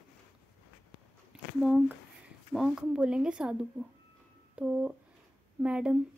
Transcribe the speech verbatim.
Monk monk हम बोलेंगे साधु को। तो मैडम